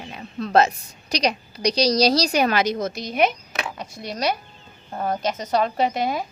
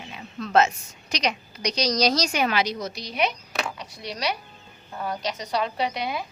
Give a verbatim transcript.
बस ठीक है। तो देखिए यहीं से हमारी होती है एक्चुअली में आ, कैसे सॉल्व करते हैं।